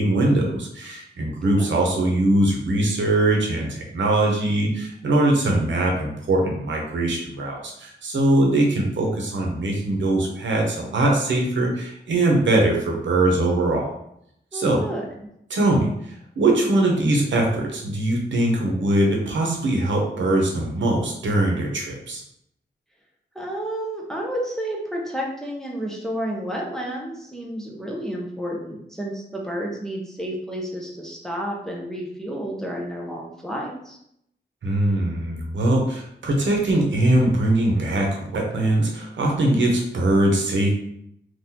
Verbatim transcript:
windows. And groups also use research and technology in order to map important migration routes so they can focus on making those paths a lot safer and better for birds overall. Oh, So, good. tell me, which one of these efforts do you think would possibly help birds the most during their trips? Um, I would say protecting and restoring wetlands seems really important since the birds need safe places to stop and refuel during their long flights. Hmm. Well, protecting and bringing back wetlands often gives birds safe